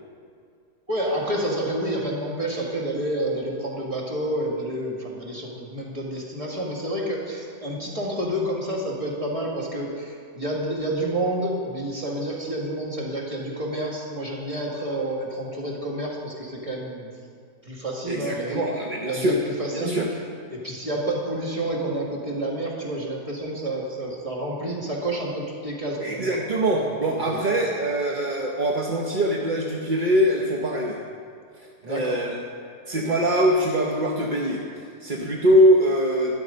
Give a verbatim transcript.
Ouais, après, ça, ça fait, oui, rien ne m'empêche après d'aller euh, d'aller prendre le bateau et d'aller enfin, d'aller sur d'autres- même d'autres destinations. Mais c'est vrai qu'un petit entre-deux comme ça, ça peut être pas mal parce que il y a, il y a du monde, mais ça veut dire que s'il y a du monde, ça veut dire qu'il y a du commerce. Moi, j'aime bien être, euh, être entouré de commerce parce que c'est quand même plus facile, hein, Exactement, non, mais bien la vie sûr, est plus bien sûr. facile. Et puis s'il n'y a pas de pollution et qu'on est à côté de la mer, tu vois, j'ai l'impression que ça, ça, ça remplit, ça coche un peu toutes les cases, quoi. Exactement. Bon, Donc, euh, après, euh, on va pas se mentir, les plages du Pirée, elles font pas rêver. d'accord. Euh, c'est pas là où tu vas pouvoir te baigner. C'est plutôt euh,